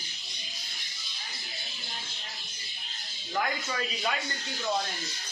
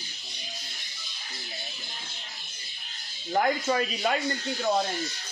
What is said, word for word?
Live choice जी live milking करवा रहे हैं।